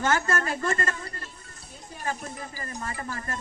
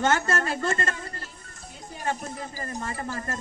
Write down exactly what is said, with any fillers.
వాగ్దానం ఎగ్గొట్టడానికి కేసీఆర్ అప్పులు చేసిన మాట మాట్లాడుతున్నారు.